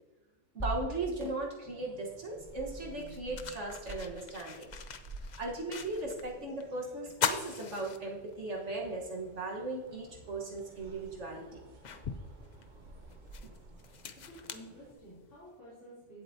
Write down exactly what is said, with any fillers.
Boundaries do not create distance, instead, they create trust and understanding. Ultimately, respecting the personal space is about empathy, awareness, and valuing each person's individuality.